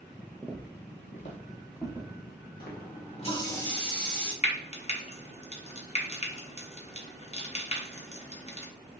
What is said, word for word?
(no speech)